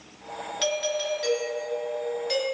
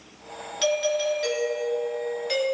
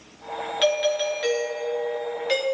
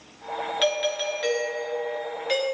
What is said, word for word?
(no speech)